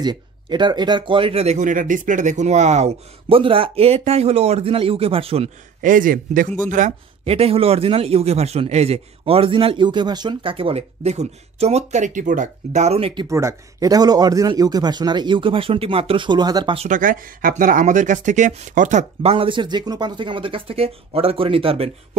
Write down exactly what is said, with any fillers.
যে এটার এটার কোয়ালিটিটা দেখুন, এটার ডিসপ্লেটা দেখুন, ওয়াও বন্ধুরা এটাই হলো অরিজিনাল ইউকে ভার্সন। এই যে দেখুন বন্ধুরা এটাই হলো অরিজিনাল ইউকে ভার্সন। এই যে অরিজিনাল ইউকে ভার্সন কাকে বলে দেখুন, চমৎকার একটি প্রোডাক্ট, দারুণ একটি প্রোডাক্ট। এটা হলো অরিজিনাল ইউকে ভার্সন। আর ইউকে ভার্সনটি মাত্র ষোলো হাজার পাঁচশো টাকায় আপনারা আমাদের কাছ থেকে অর্থাৎ বাংলাদেশের যে কোনো প্রান্ত থেকে আমাদের কাছ থেকে অর্ডার করে নিতে পারবেন।